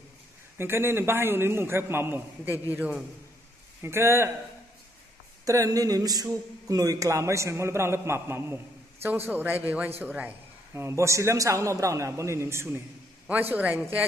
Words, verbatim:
Engkau ni bahaya ni mungkap mamu. Debirung. Engkau tren ni ni musuh noi kelamai semua lepas lep map mamu. Jong surai be wan surai. Bosilam sang no berang ni, abon ni musuh ni. Wan surai ni